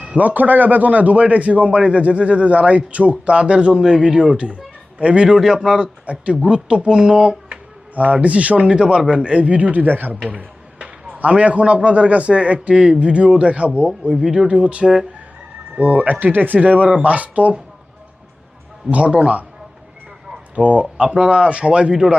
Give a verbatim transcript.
লক্ষ টাকা বেতনে দুবাই ট্যাক্সি কোম্পানিতে যেতে যেতে যারা ইচ্ছুক তাদের জন্য এই ভিডিওটি এই ভিডিওটি আপনার একটি গুরুত্বপূর্ণ ডিসিশন নিতে পারবেন এই ভিডিওটি দেখার পরে। আমি এখন আপনাদের কাছে একটি ভিডিও দেখাবো। ওই ভিডিওটি হচ্ছে একটি ট্যাক্সি ড্রাইভারের বাস্তব ঘটনা। তো আপনারা সবাই ভিডিওটা